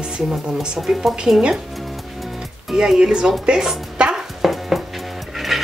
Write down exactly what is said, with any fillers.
Em cima da nossa pipoquinha. E aí eles vão testar